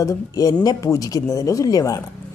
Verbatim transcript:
അതും എന്നെ പൂജിക്കുന്നതിന് തുല്യമാണ്.